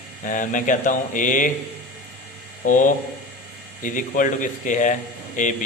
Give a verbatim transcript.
मैं कहता हूँ ए ओ इज इक्वल टू किसके है, ए बी।